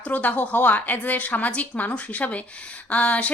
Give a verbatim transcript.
ছাত্রদাহ হওয়া as a সামাজিক মানুষ হিসাবে সে